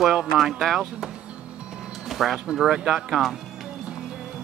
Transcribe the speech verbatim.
twelve nine thousand, craftsman direct dot com.